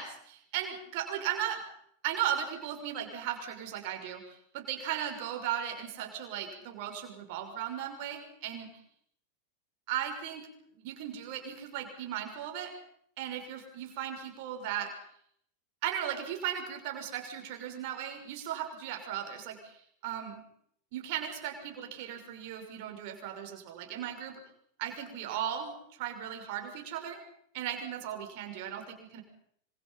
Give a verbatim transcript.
And go like, I'm not I know other people with me, like, they have triggers like I do, but they kinda go about it in such a, like, the world should revolve around them way, and I think you can do it, you could, like, be mindful of it, and if you're you find people that I don't know, like, if you find a group that respects your triggers in that way, you still have to do that for others, like, um, you can't expect people to cater for you if you don't do it for others as well, like, in my group, I think we all try really hard with each other, and I think that's all we can do, I don't think we can